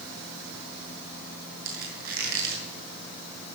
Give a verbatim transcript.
(no speech)